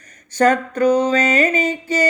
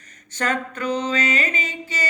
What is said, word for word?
ശത്രുവെനിക്ക്